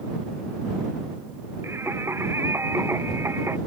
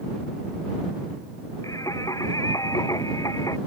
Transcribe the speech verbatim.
(no speech)